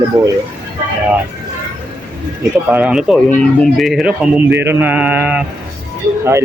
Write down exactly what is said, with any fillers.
Boy. Ayan. Ito parang ano to, yung bumbero, pambumbero na